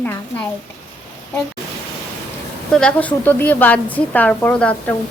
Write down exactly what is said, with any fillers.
না। তো দেখো সুতো দিয়ে বাঁধছি, তারপরও দাঁতটা